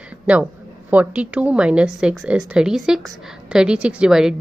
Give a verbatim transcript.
Now forty-two minus six is thirty-six. thirty-six divided